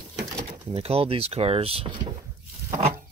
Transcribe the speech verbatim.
And they called these cars